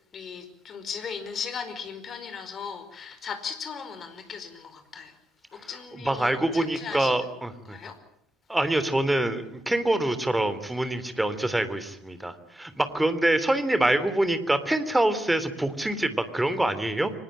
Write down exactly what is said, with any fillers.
좀 집에 있는 시간이 긴 편이라서 자취처럼은 안 느껴지는 것 같아요. 막 옥진님은 알고 보니까, 자취하시는 어, 어. 건가요? 아니요, 저는 캥거루처럼 부모님 집에 얹혀 살고 있습니다. 막 그런데 서인님 알고 보니까 펜트하우스에서 복층집 막 그런 거 아니에요?